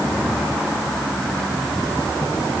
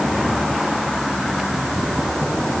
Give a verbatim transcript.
(no speech)